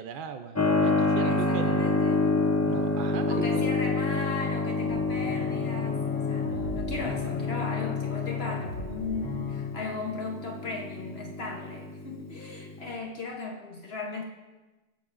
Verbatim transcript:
de agua. Quisiera yo que... No, ajá. O que cierre mal, o que tengas pérdidas. O sea, no, no quiero eso. Quiero algo, si vos estoy pagando un, algo, un producto premium, estable. eh, quiero que realmente